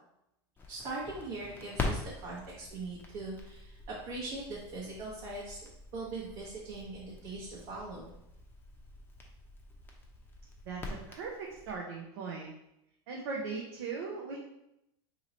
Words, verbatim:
Starting here gives us the context we need to appreciate the physical sites we'll be visiting in the days to follow. That's a perfect starting point. And for day two, we